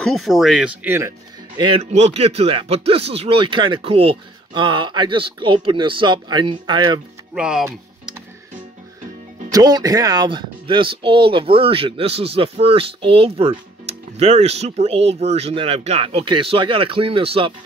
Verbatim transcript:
coufferays in it. And we'll get to that. But this is really kind of cool. Uh, I just opened this up. I, I have um, don't have this old version. This is the first old version. Very super old version that I've got. Okay, so I got to clean this up.